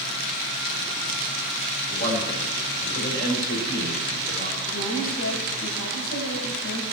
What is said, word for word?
one thing. It's an M Q P.